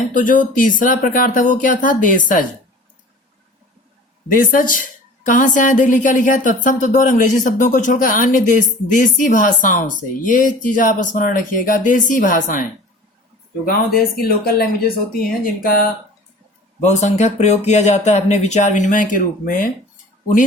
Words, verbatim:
तो जो तीसरा प्रकार था वो क्या था, देशज। देशज कहां से आए, देख ली क्या लिखा है, तत्सम तद्भव और अंग्रेजी शब्दों को छोड़कर अन्य देश देसी भाषाओं से। ये चीज आप स्मरण रखिएगा, देसी भाषाएं जो गांव देश की लोकल लैंग्वेजेस होती हैं, जिनका बहुसंख्यक प्रयोग किया जाता है अपने विचार विनिमय के रूप में, उन्हीं